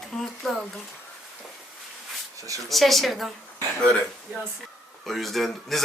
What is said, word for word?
Mutlu oldum. Şaşırdın mı? Şaşırdım. Böyle. O yüzden ne